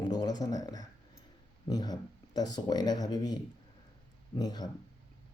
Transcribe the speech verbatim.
ดูลักษณะนะนี่ครับแต่สวยนะครับพี่ๆนี่ครับ